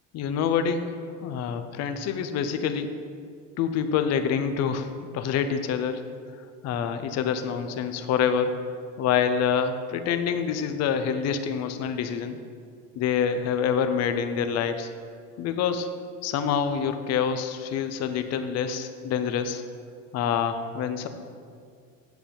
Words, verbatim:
You know, buddy, uh, friendship is basically two people agreeing to tolerate each other, uh, each other's nonsense forever, while uh, pretending this is the healthiest emotional decision they have ever made in their lives. Because somehow your chaos feels a little less dangerous uh, when some,